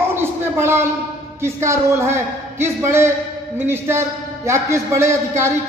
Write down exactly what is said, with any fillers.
कौन इसमें बड़ा किसका रोल है, किस बड़े मिनिस्टर या किस बड़े अधिकारी